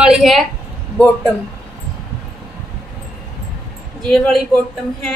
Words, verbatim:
वाली है बॉटम, ये वाली बॉटम है।